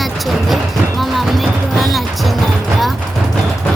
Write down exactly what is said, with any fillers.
నచ్చింది, మా మమ్మీకి కూడా నచ్చిందంట.